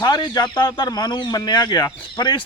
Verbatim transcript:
ਸਾਰੇ ਜਾਤਾਂ ਧਰਮਾਂ ਨੂੰ ਮੰਨਿਆ ਗਿਆ, ਪਰ ਇਸ